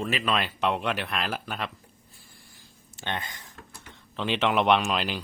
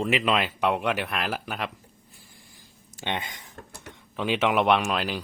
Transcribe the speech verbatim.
อุ่นนิดหน่อยเป่าก็เดี๋ยวหายแล้วนะครับอ่าตรงนี้ต้องระวังหน่อยหนึ่ง